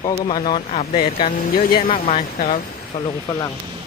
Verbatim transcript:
ก็ก็มานอนอาบแดดกันเยอะแยะมากมายนะครับฝรั่งฝรั่ง